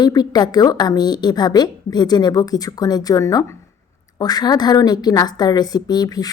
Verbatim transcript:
এই পিঠটাকেও আমি এভাবে ভেজে নেব কিছুক্ষণের জন্য। অসাধারণ একটি নাস্তার রেসিপি,